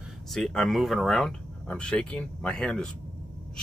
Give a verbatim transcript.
See, I'm moving around, I'm shaking, my hand is